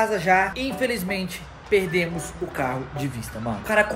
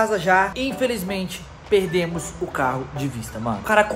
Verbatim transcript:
casa já. Infelizmente, perdemos o carro de vista, mano. O cara